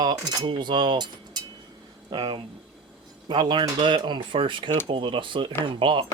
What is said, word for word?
hot and cools off. Um, I learned that on the first couple that I sit here and block.